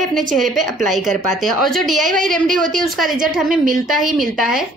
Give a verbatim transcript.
अपने चेहरे पे अप्लाई कर पाते हैं। और जो डी आई वाई रेमेडी होती है उसका रिजल्ट हमें मिलता ही मिलता है।